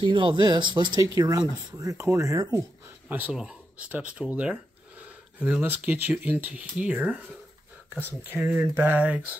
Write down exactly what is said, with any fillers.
Seeing all this, let's take you around the corner here. Oh, nice little step stool there. And then let's get you into here. Got some carrying bags.